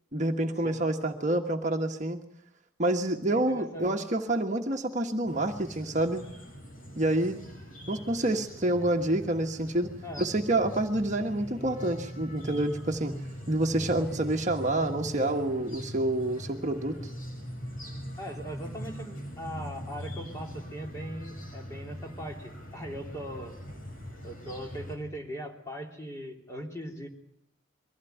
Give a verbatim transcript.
De repente começar uma startup, uma parada assim. Mas eu, eu acho que eu falho muito nessa parte do marketing, sabe? E aí, não, não sei se tem alguma dica nesse sentido. Eu sei que a, a parte do design é muito importante, entendeu? Tipo assim, de você cha- saber chamar, anunciar o, o seu, o seu produto. É, exatamente a, a área que eu faço assim é bem, é bem nessa parte. Aí eu tô, eu tô tentando entender a parte antes de